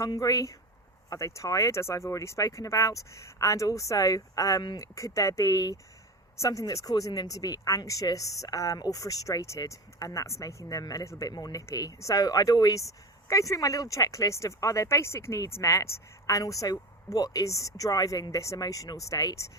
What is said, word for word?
hungry? Are they tired, as I've already spoken about? And also, um, could there be something that's causing them to be anxious um, or frustrated, and that's making them a little bit more nippy? So I'd always go through my little checklist of, are their basic needs met, and also what is driving this emotional state,